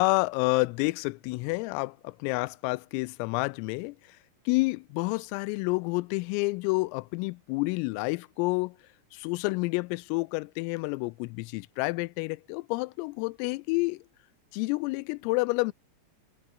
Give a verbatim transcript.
अ, देख सकती हैं आप अपने आसपास के समाज में कि बहुत सारे लोग होते हैं जो अपनी पूरी लाइफ को सोशल मीडिया पे शो करते हैं मतलब वो कुछ भी चीज़ प्राइवेट नहीं रखते और बहुत लोग होते हैं कि चीज़ों को लेके थोड़ा मतलब